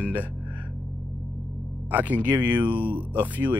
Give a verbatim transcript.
And I can give you a few